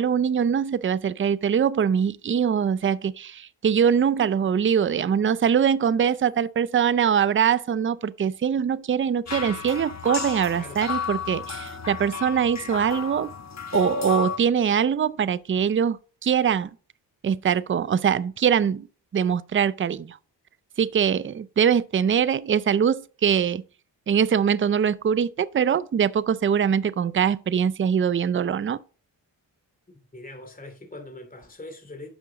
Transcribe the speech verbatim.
un niño no se te va a acercar, y te lo digo por mis hijos, o sea, que, que yo nunca los obligo, digamos, no saluden con beso a tal persona o abrazo, no, porque si ellos no quieren, no quieren, si ellos corren a abrazar es porque la persona hizo algo o, o tiene algo para que ellos quieran estar con, o sea, quieran demostrar cariño. Así que debes tener esa luz que en ese momento no lo descubriste, pero de a poco seguramente con cada experiencia has ido viéndolo, ¿no? Mirá, vos sabés que cuando me pasó eso, yo le